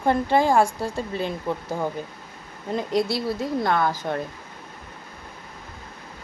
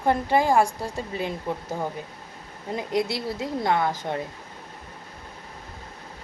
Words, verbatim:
ওখানটায় আস্তে আস্তে ব্লেন্ড করতে হবে যেন এদিক ওদিক না সরে।